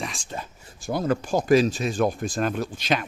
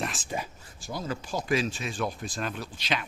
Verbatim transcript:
Daster. So I'm going to pop into his office and have a little chat